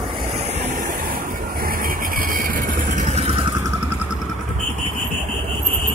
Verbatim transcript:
(no speech)